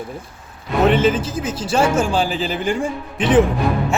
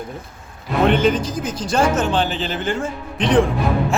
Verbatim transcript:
Gorilerinki gibi ikinci ayaklarım haline gelebilir mi? Biliyorum.